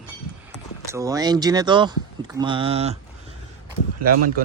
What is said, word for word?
So ang engine nito, ma laman ko